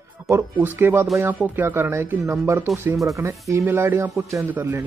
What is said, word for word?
और उसके बाद भाई आपको क्या करना है कि नंबर तो सेम रखना है, ईमेल आईडी आपको चेंज कर लेनी